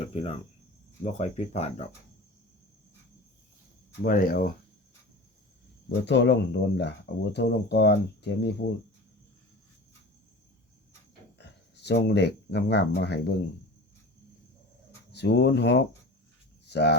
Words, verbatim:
พี่น้องบ่ค่อยผิดพลาดดอกบ่ได้เอาเบอร์โทรลงโดนล่ะเอาเบอร์โทรลงก่อนเดี๋ยวมีผู้ส่งเด็กงามๆมาให้เบิ่งศูนย์หกสาม